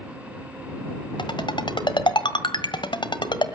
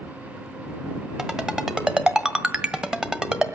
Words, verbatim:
(no speech)